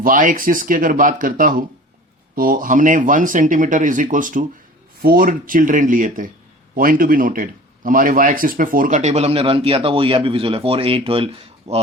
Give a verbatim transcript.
Y axis की अगर बात करता हूं तो हमने one centimetre is equals to four children लिए थे। पॉइंट टू बी नोटेड, हमारे वाई एक्सिस पे फोर का टेबल हमने रन किया था, वो यह भी विजुअल है, फोर एट ट्वेल्व